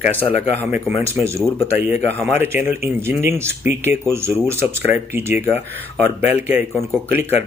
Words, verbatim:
कैसा लगा हमें कमेंट्स में ज़रूर बताइएगा। हमारे चैनल इंजीनियरिंग पीके को ज़रूर सब्सक्राइब कीजिएगा और बेल के आइकॉन को क्लिक कर